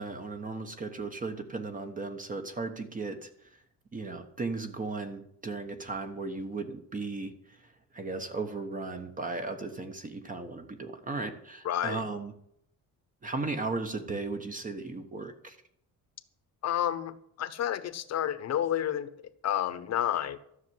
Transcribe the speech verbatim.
uh, on a normal schedule. It's really dependent on them, so it's hard to get, you know, things going during a time where you wouldn't be, I guess, overrun by other things that you kind of want to be doing. All right. Right. Um, how many hours a day would you say that you work? Um, I try to get started no later than um nine.